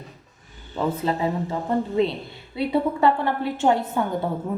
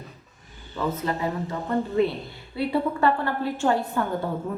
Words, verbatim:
पाऊसला काय म्हणतो आपण? रेन. तर इथं फक्त आपण आपली चॉईस सांगत आहोत.